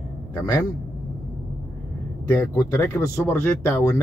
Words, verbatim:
تمام؟ كنت راكب السوبر جيت او